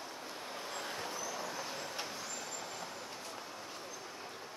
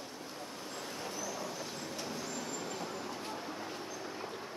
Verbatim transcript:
(no speech)